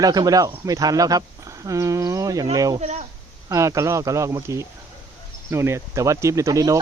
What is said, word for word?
แล้วขึ้นไปแล้วไม่ทันแล้วครับอ๋ออย่างเร็วอ่ากระลอกกระลอกเมื่อกี้นู่นเนี่ยแต่ว่าจิ๊บในตัวนี้นก